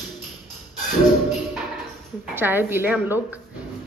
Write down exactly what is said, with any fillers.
चाय पी ले हम लोग।